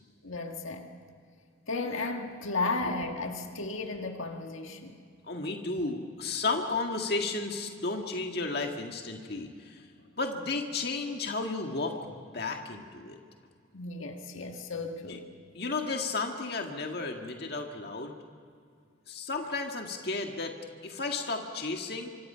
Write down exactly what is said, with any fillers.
Well said. Then I'm glad I stayed in the conversation. Oh, me too. Some conversations don't change your life instantly, but they change how you walk back into it. Yes, yes, so true. You know, there's something I've never admitted out loud. Sometimes I'm scared that if I stop chasing,